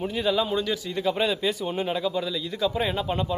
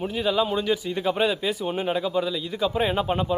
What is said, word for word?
முடிஞ்சதெல்லாம் முடிஞ்சிருச்சு. இதுக்கப்புறம் இதை பேசி ஒன்றும் நடக்க போகிறதில்ல. இதுக்கப்புறம் என்ன பண்ண போகிறோம்